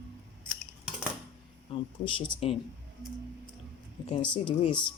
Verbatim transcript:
and push it in. You can see the way it's